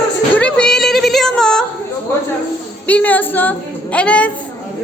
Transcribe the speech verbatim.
Grup üyeleri biliyor mu? Bilmiyorsun. Evet.